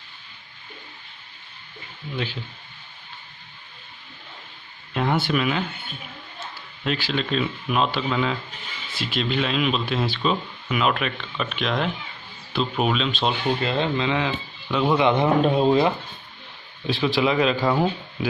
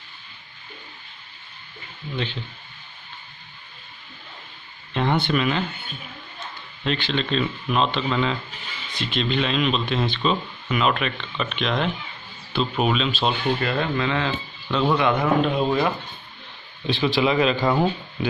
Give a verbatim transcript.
देखिए यहाँ से मैंने एक से लेकर नौ तक मैंने सी के भी लाइन बोलते हैं इसको, नौ ट्रैक कट किया है, तो प्रॉब्लम सॉल्व हो गया है। मैंने लगभग आधा घंटा हो गया इसको चला के रखा हूँ।